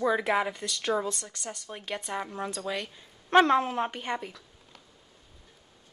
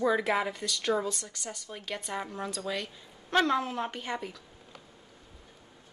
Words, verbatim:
Swear to God, if this gerbil successfully gets out and runs away, my mom will not be happy.